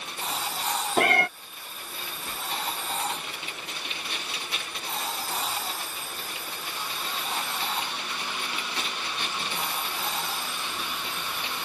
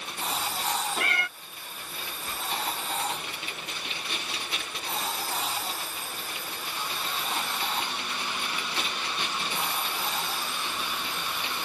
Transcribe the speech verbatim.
(no speech)